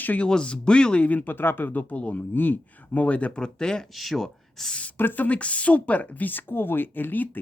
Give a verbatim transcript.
що його збили і він потрапив до полону. Ні. Мова йде про те, що представник супервійськової еліти